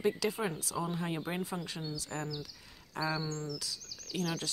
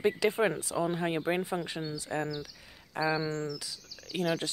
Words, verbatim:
big difference on how your brain functions and and you know just